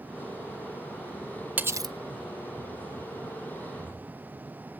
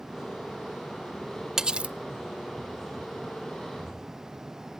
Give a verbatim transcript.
(no speech)